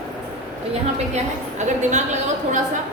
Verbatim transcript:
तो यहाँ पे क्या है, अगर दिमाग लगाओ थोड़ा सा